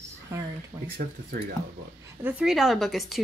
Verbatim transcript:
one hundred twenty. Except the three dollar book. The three dollar book is two